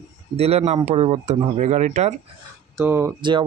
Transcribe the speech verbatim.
দিলে নাম পরিবর্তন হবে গাড়িটার। তো যে